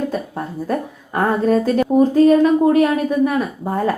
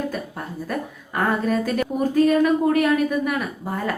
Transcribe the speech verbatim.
പറഞ്ഞത് ആഗ്രഹത്തിന്റെ പൂർത്തീകരണം കൂടിയാണിതെന്നാണ് ബാല